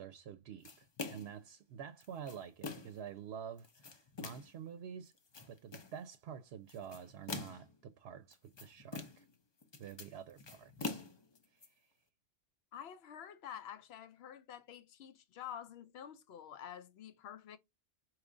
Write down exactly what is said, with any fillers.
are so deep. And that's that's why I like it, because I love monster movies, but the best parts of Jaws are not the parts with the shark. They're the other parts. I have heard that, actually. I've heard that they teach Jaws in film school as the perfect